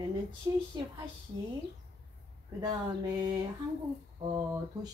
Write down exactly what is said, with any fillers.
는 칠시 화씨, 그 다음에 한국 어, 도시